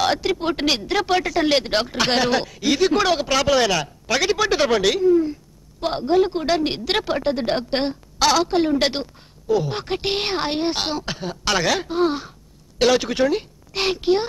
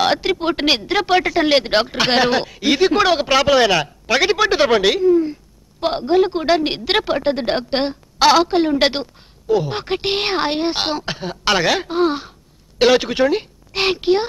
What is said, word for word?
రాత్రిపూట నిద్ర పట్టడం లేదు డాక్టర్ గారు. ఇది కూడా ఒక ప్రాబ్లమేనా? పగటి పూట నిద్రపోండి. పగలు కూడా నిద్ర పట్టదు డాక్టర్. ఆకలి ఉండదు, ఒకటే ఆయాసం. అలాగా? ఇలా వచ్చి కూర్చోండి. Thank you.